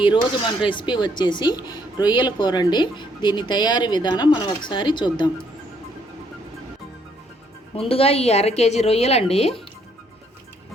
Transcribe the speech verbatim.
ఈరోజు మన రెసిపీ వచ్చేసి రొయ్యల కూర అండి. దీని తయారీ విధానం మనం ఒకసారి చూద్దాం. ముందుగా ఈ అర కేజీ రొయ్యలండి.